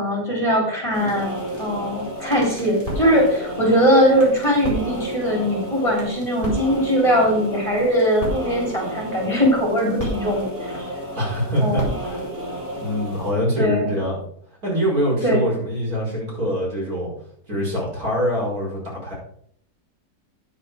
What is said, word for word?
嗯，就是要看嗯菜系，就是我觉得就是川渝地区的，你不管是那种精致料理还是路边小摊，感觉口味都挺重的。哦，嗯，好像确实是这对样。那你有没有吃过什对，么印象深刻的这种，就是小摊儿啊，或者说大排？